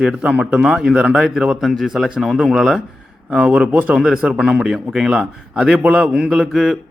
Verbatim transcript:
எடுத்தால் மட்டும்தான் இந்த ரெண்டாயிரத்தி இருபத்தஞ்சு செலெக்ஷனை வந்து உங்களால் ஒரு போஸ்ட்டை வந்து ரிசர்வ் பண்ண முடியும். ஓகேங்களா? அதே போல் உங்களுக்கு